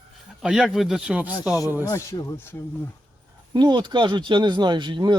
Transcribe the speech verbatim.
А як ви до цього б ставились? А чого це? Ну от кажуть, я не знаю, ми